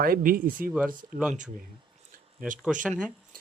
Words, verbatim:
Five भी इसी वर्ष लॉन्च हुए हैं। नेक्स्ट क्वेश्चन है